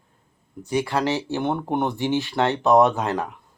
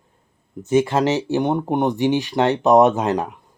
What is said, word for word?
যেখানে এমন কোনো জিনিস নাই পাওয়া যায় না।